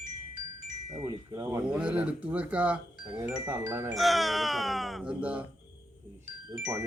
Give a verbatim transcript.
എടുത്തു വെക്കാ തള്ളാണ് എന്താ പണി